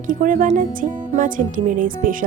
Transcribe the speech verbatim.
কি করে বানাচ্ছি মাছের ডিমের এই স্পেশাল